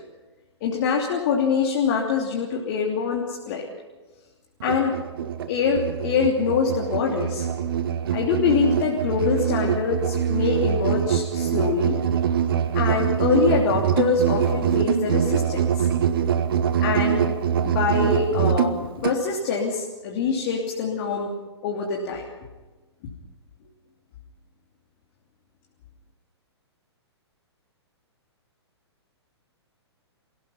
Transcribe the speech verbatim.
International coordination matters due to airborne spread, and air, air ignores the borders. I do believe that global standards may emerge slowly, and early adopters often face the resistance. And by uh, persistence, reshapes the norm over the time.